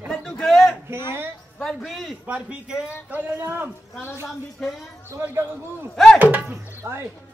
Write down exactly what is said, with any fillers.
लड्डू खे खे बर्फी बर्फी खे काला जाम काला जाम भी खे सुगर का गुगू ए